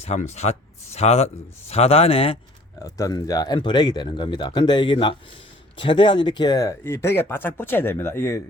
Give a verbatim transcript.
삼, 사, 사, 사 단의 어떤 이제 앰프 렉이 되는 겁니다. 근데 이게 나, 최대한 이렇게 이 벽에 바짝 붙여야 됩니다. 이게